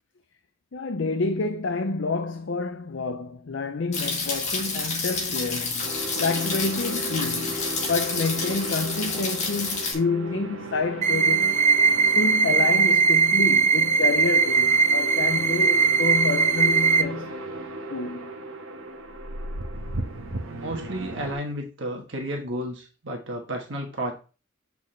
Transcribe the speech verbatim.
Yeah, dedicate time blocks for work, learning, networking, and self-care. Flexibility is key, but maintain consistency. Do you think side projects should align strictly with career goals, or can they explore personal strengths too? Mostly align with uh, career goals, but uh, personal pro-